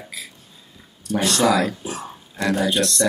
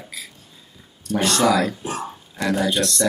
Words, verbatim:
my slide, and I just set